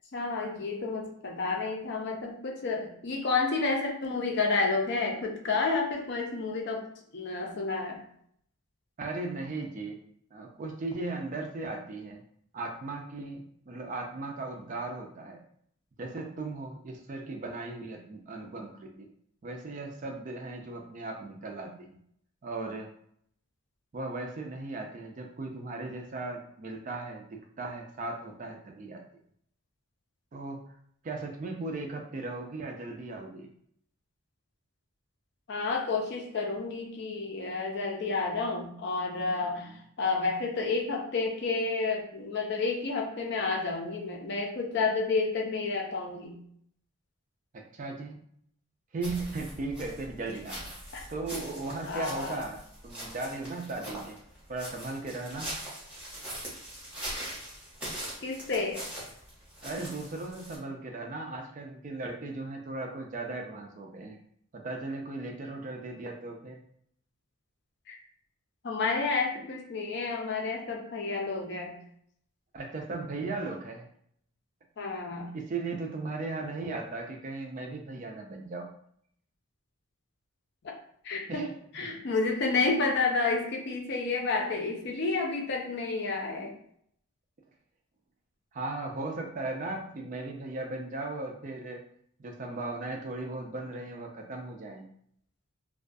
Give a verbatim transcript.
अच्छा, ये तो मुझे पता नहीं था। मतलब कुछ ये कौन सी वैसे मूवी का डायलॉग है, खुद का या फिर कोई सी मूवी का कुछ न, सुना है? अरे नहीं जी। अ, कुछ चीजें अंदर से आती हैं। आत्मा की, मतलब आत्मा का उद्गार होता है। जैसे तुम हो ईश्वर की बनाई हुई अनु- अनुपम कृति, वैसे यह शब्द हैं जो अपने आप निकल आते हैं। और वह वैसे नहीं आते हैं, जब कोई तुम्हारे जैसा मिलता है, दिखता है, साथ होता है, तभी आते हैं। तो क्या सच में पूरे एक हफ्ते रहोगी या जल्दी आओगी? हाँ, कोशिश करूंगी कि अ, जल्दी आ जाऊं। और अ, अ, वैसे तो एक हफ्ते के, मतलब एक ही हफ्ते में आ जाऊंगी। मैं मैं कुछ ज्यादा देर तक नहीं रह पाऊंगी। अच्छा जी। ठीक ठीक है, फिर जल्दी आना। तो वहाँ क्या होगा? तुम जा रही हो ना शादी में, थोड़ा संभल के रहना। किससे? अरे दूसरों से संभल के रहना। आजकल के लड़के जो हैं थोड़ा कुछ ज्यादा एडवांस हो गए हैं। पता चले कोई लेटर उटर दे दिया तो फिर। हमारे यहाँ ऐसा कुछ नहीं है, हमारे यहाँ सब भैया लोग हैं। अच्छा, सब भैया लोग हैं। हाँ। इसीलिए तो तुम्हारे यहाँ नहीं आता कि कहीं मैं भी भैया ना बन जाऊं। मुझे तो नहीं पता था इसके पीछे ये बात है, इसलिए अभी तक नहीं आए। हाँ, हो सकता है ना कि मैं भी भैया बन जाऊं और फिर जो संभावनाएं थोड़ी बहुत बन रही हैं वह खत्म हो जाएं।